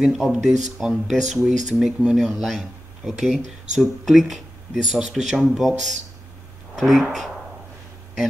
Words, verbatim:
updates on best ways to make money online. Okay, so click the subscription box, click and